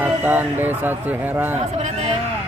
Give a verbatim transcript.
Desa Ciherang.